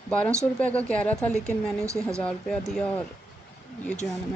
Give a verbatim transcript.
बारह सौ रुपये का कह रहा था, लेकिन मैंने उसे हज़ार रुपया दिया और ये जो है ना